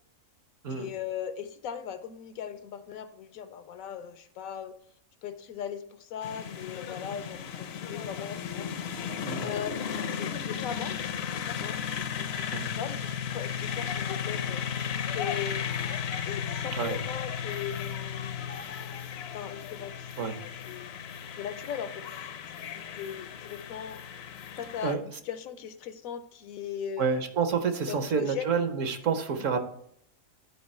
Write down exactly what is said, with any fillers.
Et, Mmh. heu, et si tu arrives à communiquer avec ton partenaire pour lui dire: «Bah, voilà, heu, je suis pas, heu, je peux être très à l'aise pour ça, mais heu, voilà, j'ai envie de m'exprimer quand même», tu vois? Heu, c'est c'est charmant, franchement, c'est c'est c'est c'est ça le discours le discours qui me plaît, quoi. C'est et sans pour Ouais, autant que, mmh, enfin, il se vante. ouais. C'est c'est c'est naturel, en fait. Tu tu te tu ressens face à une Ouais, situation qui est stressante, qui est, Ouais, je pense en fait c'est heu, censé être anxiogène. naturel, mais je pense qu'il faut faire